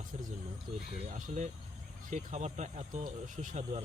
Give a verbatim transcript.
গাছের জন্য তৈরি করে। আসলে সেই খাবারটা এত সুস্বাদু আর